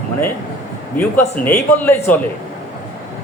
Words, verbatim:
মানে মিউকাস নেই বললেই চলে।